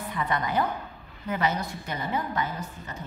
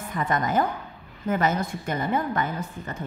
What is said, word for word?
사잖아요. 근데 마이너스 육 되려면 마이너스 이가 더